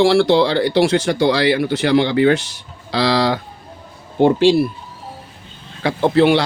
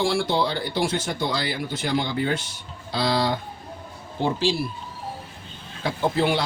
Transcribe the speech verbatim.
Itong ano to, itong switch na to ay ano to siya mga viewers, uh, four pin. Cut off yung lahat.